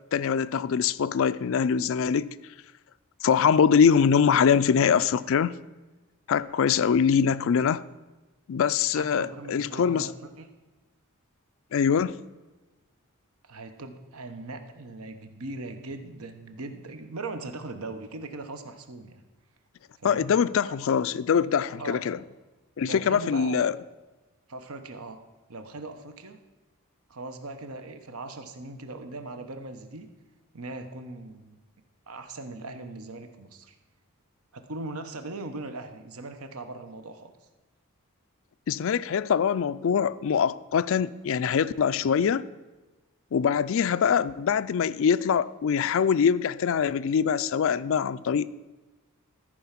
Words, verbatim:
الثانيه بدات تاخد السبوت لايت من الاهلي والزمالك. فرحان برضه ليهم ان هم حاليا في نهائي افريقيا، حاجه كويسه قوي لينا كلنا. بس الكل مثلا ايوه هتبقى نقله كبيره جدا جدا. بيراميدز هتاخد الدوري كده كده خلاص محسوم يعني. اه الدوري بتاعهم خلاص، الدوري بتاعهم كده كده. الفكره بقى في في افريقيا اه لو خدوا افريقيا خلاص بقى كده ايه في العشر سنين كده قدام على بيراميدز دي انها تكون احسن من الاهلي ومن الزمالك في مصر. هتكون المنافسه بينه وبين الاهلي. الزمالك هيطلع بره الموضوع خالص. الزمالك هيطلع بره الموضوع مؤقتا يعني، هيطلع شويه وبعديها بقى بعد ما يطلع ويحاول يرجع تاني على رجليه بقى، سواء بقى عن طريق